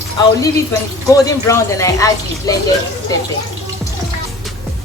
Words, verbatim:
I'll leave it when it's golden brown, then I add the blended pepper.